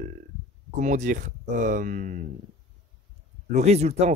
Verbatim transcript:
comment dire, euh, le résultat